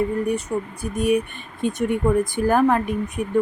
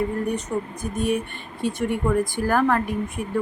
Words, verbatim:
table দিয়ে সবজি দিয়ে খিচুড়ি করেছিলাম আর ডিম সিদ্ধ